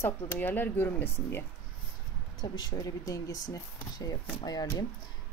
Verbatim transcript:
sapladığım yerler görünmesin diye. Tabii şöyle bir dengesini şey yapayım, ayarlayayım.